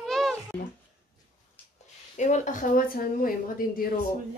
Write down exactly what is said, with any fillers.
ايوا الاخوات المهم غادي نديرو